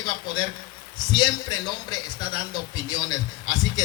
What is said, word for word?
iba a poder. Siempre el hombre está dando opiniones, así que